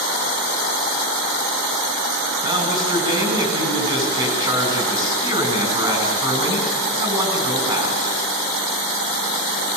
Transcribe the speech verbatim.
Now, Mister Ding, if you will just take charge of the steering apparatus for a minute, I want to go fast.